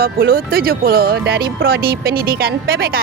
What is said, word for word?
dua puluh tujuh puluh dari Prodi Pendidikan P P K